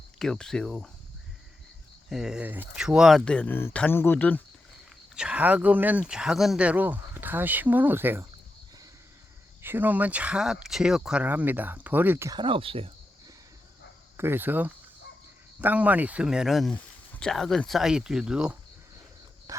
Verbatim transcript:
게 없어요. 에, 주화든 단구든 작으면 작은 대로 다 심어 놓으세요. 심으면 차 제 역할을 합니다. 버릴 게 하나 없어요. 그래서 땅만 있으면은 작은 사이즈도